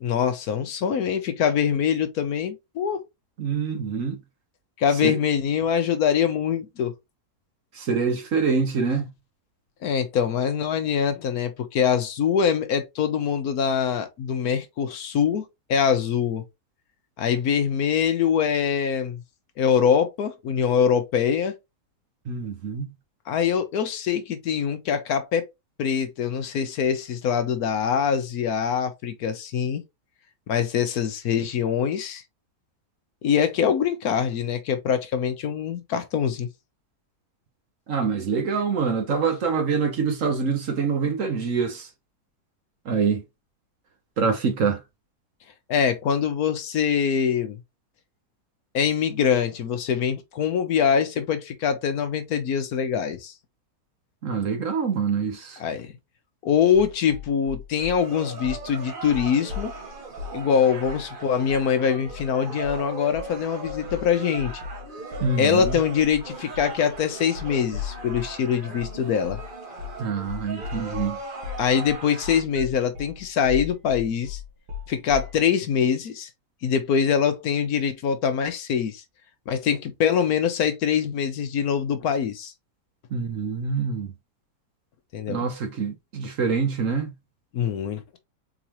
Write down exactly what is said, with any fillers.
Nossa, é um sonho, hein, ficar vermelho também. Pô, Uhum. ficar Se- vermelhinho ajudaria muito. Seria diferente, né? É, então, mas não adianta, né? Porque azul é, é todo mundo da, do Mercosul é azul. Aí vermelho é Europa, União Europeia. Uhum. Aí eu, eu sei que tem um que a capa é preta. Eu não sei se é esses lados da Ásia, África, assim, mas essas regiões. E aqui é o Green Card, né? Que é praticamente um cartãozinho. Ah, mas legal, mano. Eu tava, tava vendo aqui nos Estados Unidos você tem noventa dias aí pra ficar. É, quando você é imigrante, você vem como viagem, você pode ficar até noventa dias legais. Ah, legal, mano, isso. Aí. Ou, tipo, tem alguns vistos de turismo, igual, vamos supor, a minha mãe vai vir final de ano agora fazer uma visita pra gente. Ela tem Uhum. o direito de ficar aqui até seis meses, pelo estilo de visto dela. Ah, entendi. Aí, depois de seis meses, ela tem que sair do país, ficar três meses, e depois ela tem o direito de voltar mais seis. Mas tem que pelo menos sair três meses de novo do país, Uhum. entendeu? Nossa, que, que diferente, né? Muito.